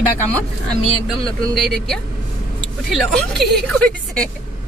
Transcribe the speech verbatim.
বা কামত আমি একদম নতুন গাড়ীত এতিয়া উঠিলো কি কৈছে